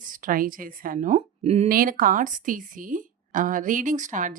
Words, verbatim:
Try చేశాను. నేను cards తీసి రీడింగ్ స్టార్ట్